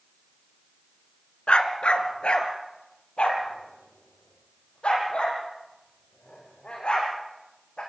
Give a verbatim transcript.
(no speech)